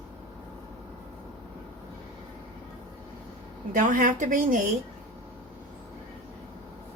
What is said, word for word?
Don't have to be neat.